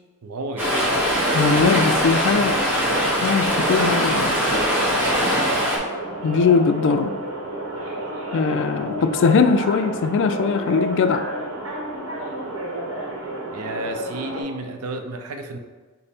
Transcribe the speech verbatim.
뭐 하고 계세요? نجرب الضرب. آه، طب سهلها شوية سهلها شوية خليك جدع. يا سيدي من أدوات من حاجة في